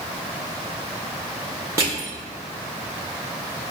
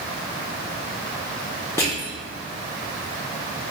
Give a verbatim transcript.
(no speech)